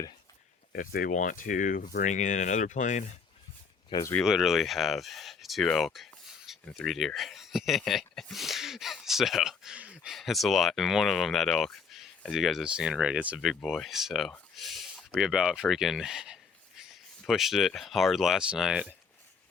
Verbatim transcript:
if they want to bring in another plane, because we literally have two elk and three deer. So it's a lot. And one of them, that elk, as you guys have seen already, it's a big boy. So we about freaking pushed it hard last night.